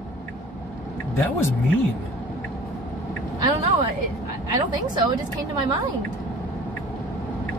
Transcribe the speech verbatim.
That was mean. I don't know. It, I don't think so. It just came to my mind.